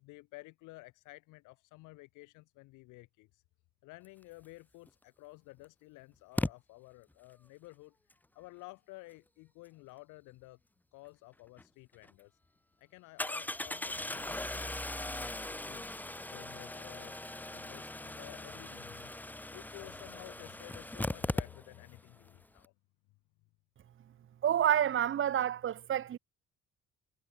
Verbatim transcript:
the pericular excitement of summer vacations when we were kids. Running uh, barefoot across the dusty lanes or of our uh, neighborhood, our laughter e- echoing louder than the calls of our street vendors. I can I, I also remember the mornings when we woke up early to face uh, heavy homework, which uh, somehow tasted uh, so much better than anything we eat now. Oh, I remember that perfectly.